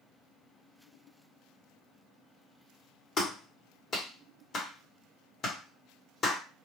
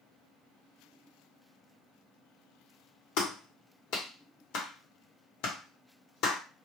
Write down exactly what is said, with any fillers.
(no speech)